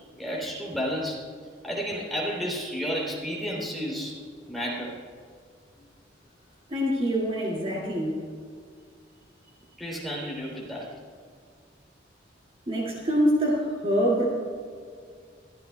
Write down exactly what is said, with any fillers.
Yeah, it's too balanced. I think in every dish, your experiences matter. Thank you, exactly. Please continue with that. Next comes the herb